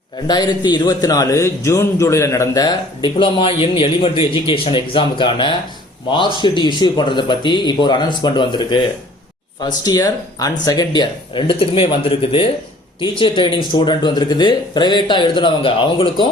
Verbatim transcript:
ரெண்டாயிரத்தி இருபத்தி நாலு ஜூன் ஜூலைல நடந்த diploma in elementary education எக்ஸாமுக்கான mark sheet issue பண்றதை பத்தி இப்போ ஒரு அனௌன்ஸ்மெண்ட் வந்திருக்கு. First year and second year ரெண்டுத்துக்குமே வந்திருக்குது. டீச்சர் ட்ரைனிங் ஸ்டூடெண்ட் வந்திருக்குது. பிரைவேட்டா எழுதுனவங்க அவங்களுக்கும்